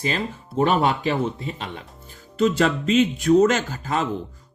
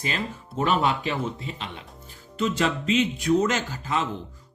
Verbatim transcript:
Same, गुणा वाक्य होते हैं अलग। तो जब भी जोड़ या घटाव हो